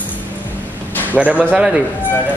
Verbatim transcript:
Nggak ada masalah nih? Nggak ada.